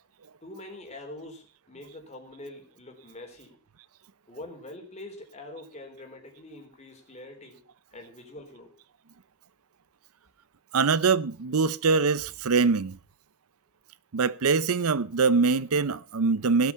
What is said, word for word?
Too many arrows make the thumbnail look messy. One well placed arrow can dramatically increase clarity and visual flow. Another booster is framing. By placing uh, the maintain um, the main